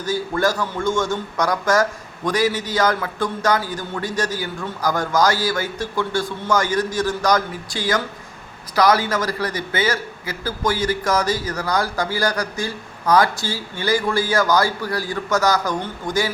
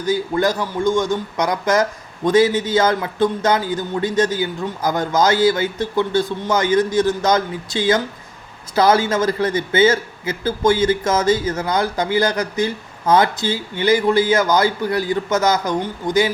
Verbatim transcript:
உலகம் முழுவதும் பரப்ப உதயநிதியால் மட்டும்தான் இது முடிந்தது என்றும் அவர் வாயை வைத்துக்கொண்டு சும்மா இருந்திருந்தால் நிச்சயம் ஸ்டாலின் அவர்களது பெயர் கெட்டுப்போயிருக்காது. இதனால் தமிழகத்தில் ஆட்சி நிலைகுலைய வாய்ப்புகள் இருப்பதாகவும் உதயநிதி